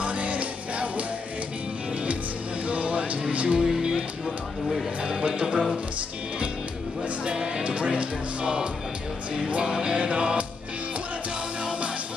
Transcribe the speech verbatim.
On the way to heaven, but the road was steep. Who was there to break your fall? We are guilty, one and all.